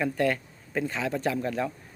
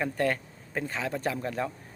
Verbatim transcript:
กันแต่เป็นขายประจำกันแล้ว